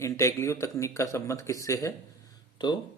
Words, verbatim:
Intaglio तकनीक का संबंध किससे है? तो